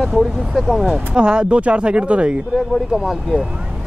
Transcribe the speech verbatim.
थोड़ी सी इससे कम है। हाँ दो चार सेकंड तो रहेगी। ब्रेक बड़ी कमाल की है।